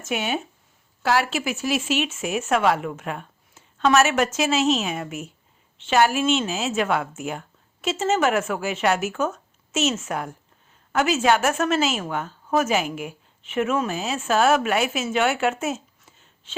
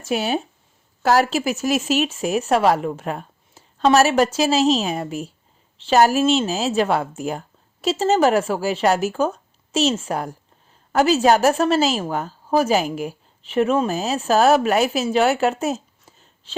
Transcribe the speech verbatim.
बच्चे कार की पिछली सीट से सवाल उभरा। हमारे बच्चे नहीं हैं अभी, शालिनी ने जवाब दिया। कितने बरस हो गए शादी को? तीन साल। अभी ज़्यादा समय नहीं हुआ, हो जाएंगे। शुरू में सब लाइफ एंजॉय करते।